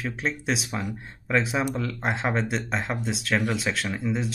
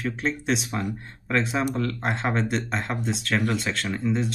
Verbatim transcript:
If you click this one, for example, I have a I have this general section. In this